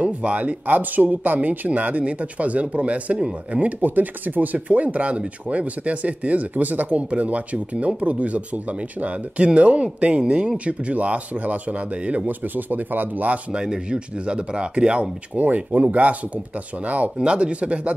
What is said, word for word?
não vale absolutamente nada e nem tá te fazendo promessa nenhuma. É muito importante que se você for entrar no Bitcoin, você tenha certeza que você está comprando um ativo que não produz absolutamente nada, que não tem nenhum tipo de lastro relacionado a ele. Algumas pessoas podem falar do lastro na energia utilizada para criar um Bitcoin ou no gasto computacional. Nada disso é verdadeiro.